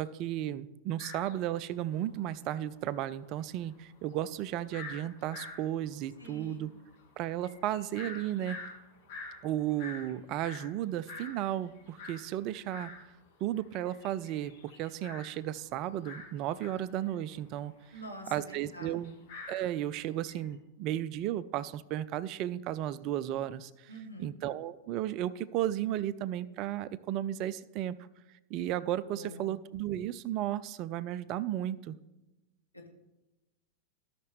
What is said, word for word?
Só que no sábado ela chega muito mais tarde do trabalho, então assim, eu gosto já de adiantar as coisas e tudo, Sim. para ela fazer ali, né, o a ajuda final, porque se eu deixar tudo para ela fazer, porque assim, ela chega sábado nove horas da noite, então Nossa, às vezes eu pesado. é, eu chego assim meio-dia, eu passo no supermercado e chego em casa umas duas horas. Uhum. Então eu eu que cozinho ali também para economizar esse tempo. E agora que você falou tudo isso, nossa, vai me ajudar muito. Eu